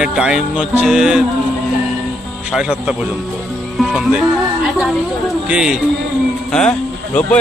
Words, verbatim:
Time হচ্ছে সাড়ে সাতটা পর্যন্ত সন্ধে। কি হ্যাঁ রোববার